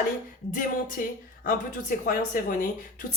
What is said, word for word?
aller démonter un peu toutes ces croyances erronées, toutes